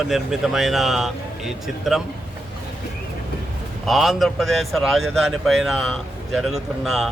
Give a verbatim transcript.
నిర్మితమైన ఈ చిత్రం ఆంధ్రప్రదేశ్ రాజధాని పైన జరుగుతున్న